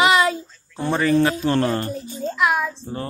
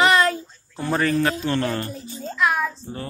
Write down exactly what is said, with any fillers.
Ay. Kemaringat ngono. Lo.